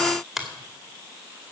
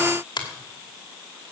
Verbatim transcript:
(no speech)